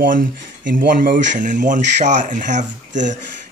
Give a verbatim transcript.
one in one motion, in one shot, and have the